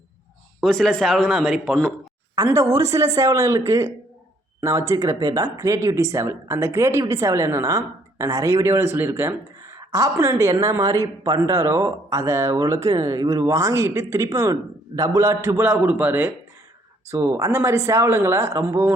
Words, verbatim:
ஒரு சில சேவலுங்க அது மாதிரி பண்ணும். அந்த ஒரு சில சேவல்களுக்கு நான் வச்சுருக்கிற பேர் தான் க்ரியேட்டிவிட்டி சேவல். அந்த க்ரியேட்டிவிட்டி சேவல் என்னென்னா, நான் நிறைய வீடியோவில் சொல்லியிருக்கேன், ஆப்பனண்ட் என்ன மாதிரி பண்ணுறாரோ அதை ஓரளவுக்கு இவர் வாங்கிட்டு திருப்பியும் டபுளாக ட்ரிபிளாக கொடுப்பாரு. ஸோ அந்த மாதிரி சேவலுங்களை ரொம்பவும்